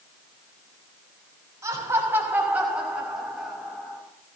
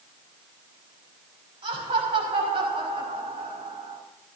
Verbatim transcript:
(no speech)